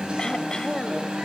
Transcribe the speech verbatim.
(no speech)